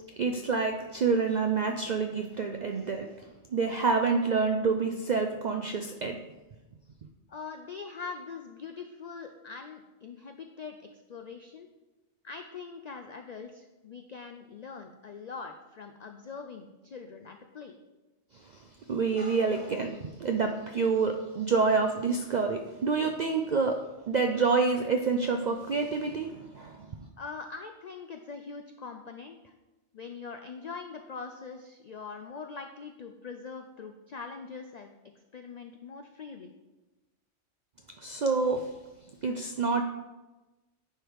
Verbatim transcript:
It's like children are naturally gifted at that. They haven't learned to be self conscious yet. Uh, they have this beautiful uninhibited exploration. I think as adults, we can learn a lot from observing children at play. We really can. The pure joy of discovery. Do you think uh, that joy is essential for creativity? Uh, I think it's a huge component. When you're enjoying the process, you're more likely to preserve through challenges and experiment more freely. So it's not